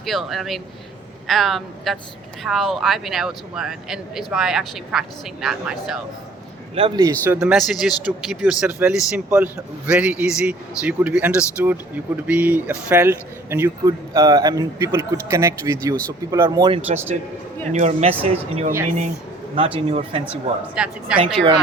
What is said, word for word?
skill. And I mean, um, that's how I've been able to learn, and is by actually practicing that myself. Lovely. So the message is to keep yourself very simple, very easy, so you could be understood, you could be felt, and you could, uh, I mean, people could connect with you. So people are more interested yes. in your message, in your yes. meaning, not in your fancy words. That's exactly right. Thank you very much.